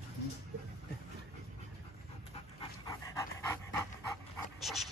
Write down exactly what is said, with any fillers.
(no speech)